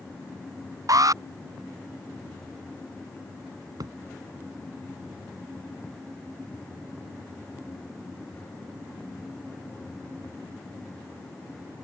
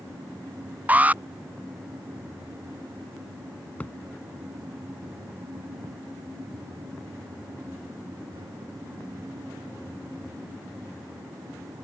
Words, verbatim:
(no speech)